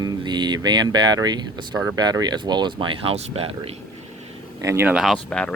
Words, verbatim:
the van battery, the starter battery, as well as my house battery. And you know, the house battery